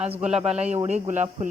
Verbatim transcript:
आज गुलाबाला एवढे गुलाब फुल